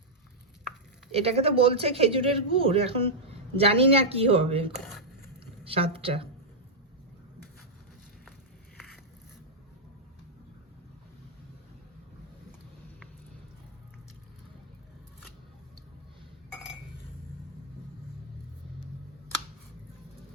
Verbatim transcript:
এটাকে তো বলছে খেজুরের গুড়, এখন জানি না কি হবে স্বাদটা।